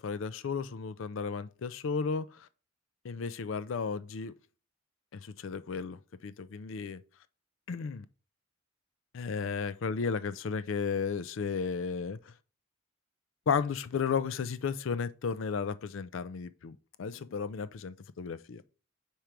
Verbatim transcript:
fare da solo, son dovuto andare avanti da solo e invece guarda oggi e succede quello, capito? Quindi ehm, quella lì è la canzone che se quando supererò questa situazione tornerà a rappresentarmi di più. Adesso però mi rappresenta fotografia.